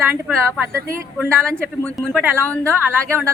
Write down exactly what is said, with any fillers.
ఇలాంటి పద్ధతి ఉండాలని చెప్పి మునుపటి ఎలా ఉందో అలాగే ఉండాలి.